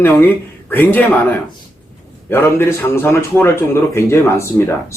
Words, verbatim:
내용이 굉장히 많아요. 여러분들이 상상을 초월할 정도로 굉장히 많습니다.